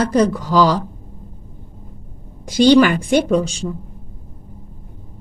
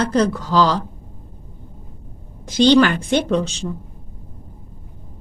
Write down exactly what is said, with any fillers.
ঘ থ্রি মার্কসের প্রশ্ন।